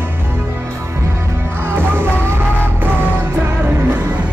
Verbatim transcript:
(no speech)